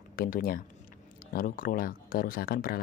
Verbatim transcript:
pintunya. Lalu kerusakan peralatan